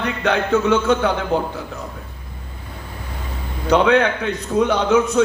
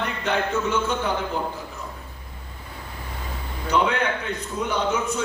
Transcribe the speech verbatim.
দায়িত্বগুলোকে তাদের বর্তাতে হবে। তবে একটা স্কুল আদর্শ